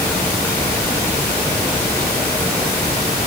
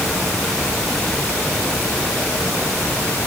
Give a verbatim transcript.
(no speech)